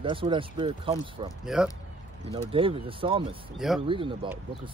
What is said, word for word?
That's where that spirit comes from. Yep. You know, David, the psalmist, yep. we're reading about, book of